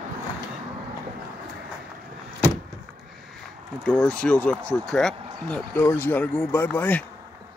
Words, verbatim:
The door seals up for crap. That door's got to go bye-bye.